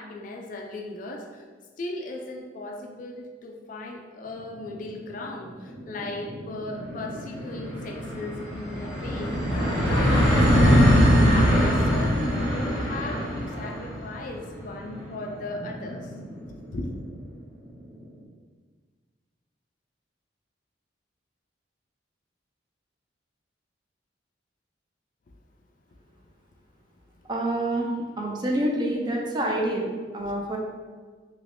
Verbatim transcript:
happiness uh, lingers, still isn't possible to find a middle ground, like per- pursuing success in a way that feels happiness so you don't have to sacrifice one for the others. Uh, absolutely, that's ideal. Uh, for